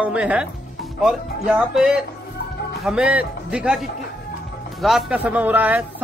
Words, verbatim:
में है और यहाँ पे हमें दिखा कि रात का समय हो रहा है।